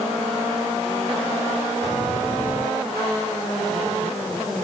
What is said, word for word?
(no speech)